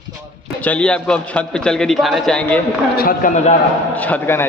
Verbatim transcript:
चलिए आपको अब छत पे चल के दिखाना चाहेंगे छत का नज़ारा, छत का नज़ारा।